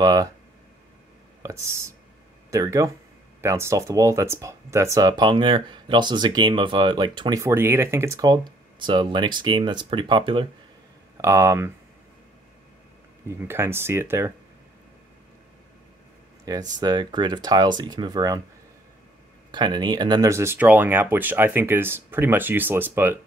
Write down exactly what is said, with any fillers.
Uh, let's, there we go. Bounced off the wall. That's that's uh, Pong there. It also is a game of uh, like twenty forty-eight, I think it's called. It's a Linux game that's pretty popular. Um, you can kind of see it there. Yeah, it's the grid of tiles that you can move around. Kind of neat. And then there's this drawing app, which I think is pretty much useless, but